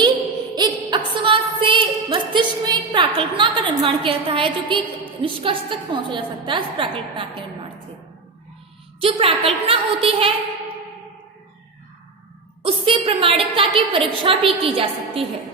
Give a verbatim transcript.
एक अक्षवाद से मस्तिष्क में एक प्राकल्पना का निर्माण किया जाता है जो कि निष्कर्ष तक पहुंचा जा सकता है इस प्राकल्पना के निर्माण से। जो प्राकल्पना होती है उससे प्रामाणिकता की परीक्षा भी की जा सकती है।